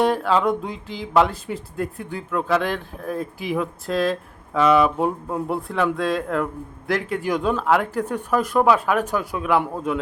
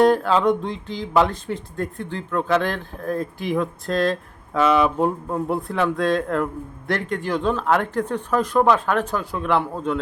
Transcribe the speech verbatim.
আরও দুইটি বালিশ মিষ্টি দেখছি দুই প্রকারের। একটি হচ্ছে বলছিলাম যে দেড় কেজি ওজন, আরেকটি হচ্ছে ছয়শো বা সাড়ে ছয়শো গ্রাম ওজনের।